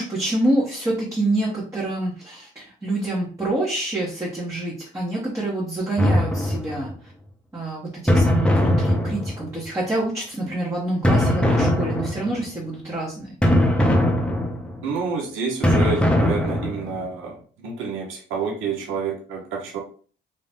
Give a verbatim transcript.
Почему все-таки некоторым людям проще с этим жить, а некоторые вот загоняют себя а, вот этим самым внутренним критиком? То есть, хотя учатся, например, в одном классе, в одной школе, но все равно же все будут разные. Ну, здесь уже, наверное, именно внутренняя психология человека, как человек